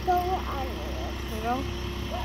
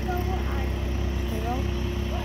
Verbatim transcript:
There you go.